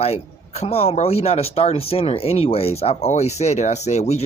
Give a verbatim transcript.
Like, come on, bro. He's not a starting center anyways. I've always said that. I said we just